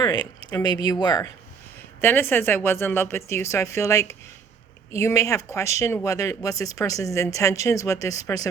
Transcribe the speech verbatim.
weren't, or maybe you were. Then it says I was in love with you. So I feel like you may have questioned whether what's this person's intentions, what this person